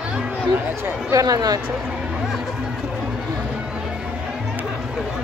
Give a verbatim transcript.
Buenas noches. Buenas noches.